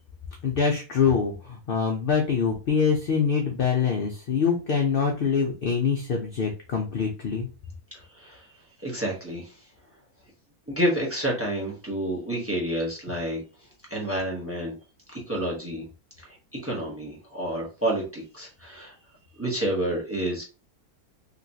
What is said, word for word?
That's true. Uh, but U P S C need balance. You cannot leave any subject completely. Exactly. Give extra time to weak areas like environment, ecology, economy, or politics, whichever is